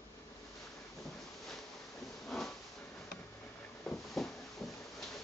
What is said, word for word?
(no speech)